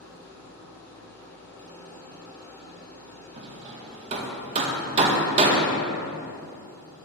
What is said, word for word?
(no speech)